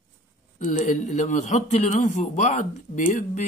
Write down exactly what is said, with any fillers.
لما تحط لونين فوق بعض بيبقى